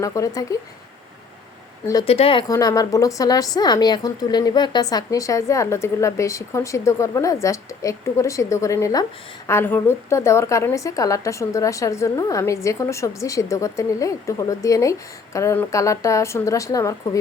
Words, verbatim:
রান্না করে থাকি। লতিটা এখন আমার ব্লক চলে আসছে, আমি এখন তুলে নিব একটা চাকনির সাহায্যে। আর লতিগুলো বেশিক্ষণ সিদ্ধ করব না, জাস্ট একটু করে সিদ্ধ করে নিলাম। আর হলুদটা দেওয়ার কারণে সে কালারটা সুন্দর আসার জন্য আমি যে কোনো সবজি সিদ্ধ করতে নিলে একটু হলুদ দিয়ে নেই, কারণ কালারটা সুন্দর আসলে আমার খুবই